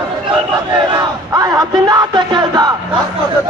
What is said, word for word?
আয় হাসিনা থেকে যা।